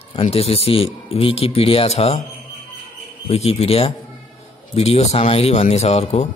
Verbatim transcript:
अनि त्यसपछि विकिपीडिया छ, विकिपीडिया भिडियो सामग्री भन्ने छ अर्को।